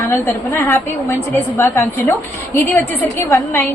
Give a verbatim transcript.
Channel తరపున happy women's day శుభాకాంక్షలు. ఇది వచ్చేసరికి వన్ నైన్